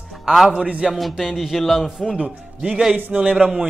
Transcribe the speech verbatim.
árvores e a montanha de gelo lá no fundo. Diga aí se não lembra muito.